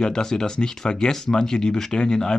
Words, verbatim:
dass ihr das nicht vergesst. Manche, die bestellen den einfach